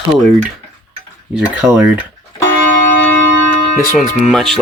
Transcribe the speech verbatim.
colored. These are colored. This one's much